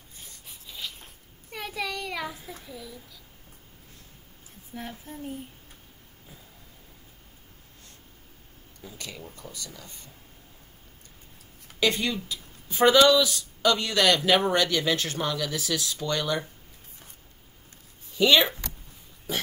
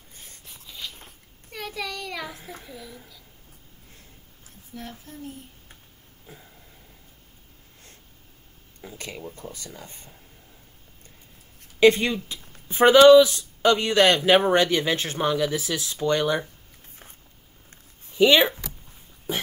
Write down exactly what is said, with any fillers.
No, Daddy, that was the page. It's not funny. Okay, we're close enough. If you, for those of you that have never read the Adventures manga, this is spoiler. Here